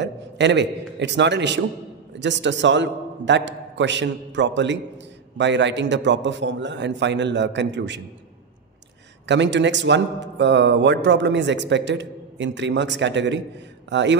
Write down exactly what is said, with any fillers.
Anyway, it's not an issue. Just uh, solve that question properly by writing the proper formula and final uh, conclusion. Coming to next one, uh, word problem is expected in three marks category. Uh, even